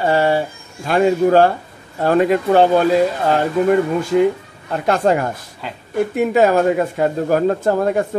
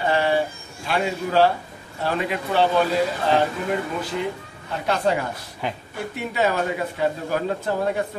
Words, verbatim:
ধানের গুঁড়া, অনেকে কুড়া বলে, আর গমের ভুসি আর কাঁচা ঘাস, এই তিনটাই আমাদের কাছে খাদ্য গ্রহণ হচ্ছে। আমাদের কাছে